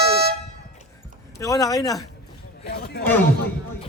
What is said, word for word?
Ikaw na, kayo na.